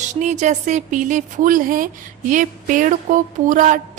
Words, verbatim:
रोशनी जैसे पीले फूल हैं। ये पेड़ को पूरा